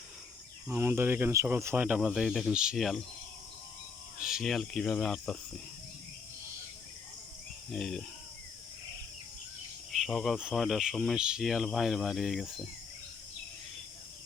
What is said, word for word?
আমাদের এখানে সকাল ছয়টা বাজে দেখেন শিয়াল শিয়াল কীভাবে আসতেছে। এই যে সকাল ছয়টার সময় শিয়াল বাইরে বাড়িয়ে গেছে।